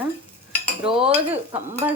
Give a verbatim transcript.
రోజు కంపల్సరీ